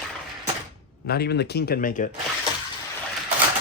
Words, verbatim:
Not even the king can make it.